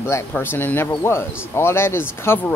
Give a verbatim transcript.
black person and never was. All that is cover